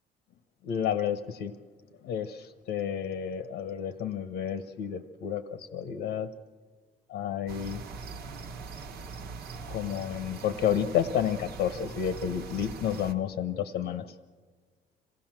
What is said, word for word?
La verdad es que sí. Este, a ver, déjame ver si de pura casualidad hay como en, porque ahorita están en catorce, así de que nos vamos en dos semanas.